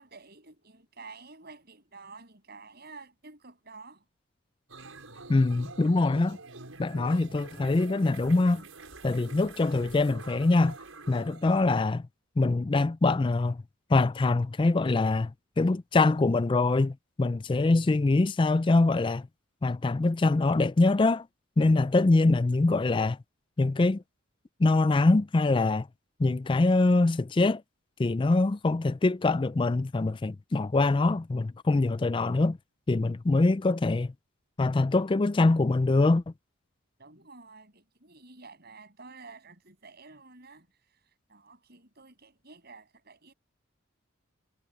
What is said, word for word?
để ý được những cái quan điểm đó, những cái ờ, tiêu cực đó. Ừ, đúng rồi á, bạn nói thì tôi thấy rất là đúng á. Tại vì lúc trong thời gian mình vẽ nha, là lúc đó là mình đang bận ờ, hoàn thành cái gọi là cái bức tranh của mình rồi, mình sẽ suy nghĩ sao cho gọi là hoàn thành bức tranh đó đẹp nhất đó. Nên là tất nhiên là những gọi là những cái lo lắng hay là những cái uh, stress thì nó không thể tiếp cận được mình, và mình phải bỏ qua nó, mình không nhớ tới nó nữa, thì mình mới có thể hoàn thành tốt cái bức tranh của mình được. Đúng rồi, thì chính vì như vậy mà tôi là rất thích vẽ luôn á. Nó khiến tôi cảm giác là thật là yên